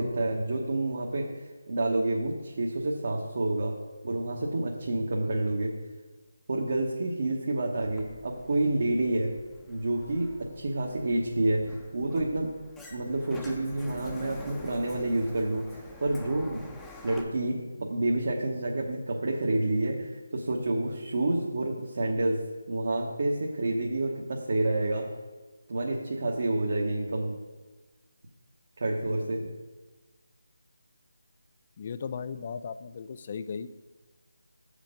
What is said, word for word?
होता है जो तुम वहाँ पे डालोगे वो छः सौ से सात सौ होगा और वहाँ से तुम अच्छी इनकम कर लोगे। और गर्ल्स की हील्स की बात आ गई। अब कोई लेडी है जो कि अच्छी खासी एज की है, वो तो इतना मतलब सोचेगी कि हाँ मैं अपने पुराने वाले यूज़ कर लूँ, पर जो लड़की अब बेबी सेक्शन से जाके अपने कपड़े खरीद ली है तो सोचो वो शूज़ और सैंडल्स वहाँ पे से खरीदेगी और कितना सही रहेगा, तुम्हारी अच्छी खासी हो जाएगी इनकम थर्ड फ्लोर से। ये तो भाई बात आपने बिल्कुल सही कही।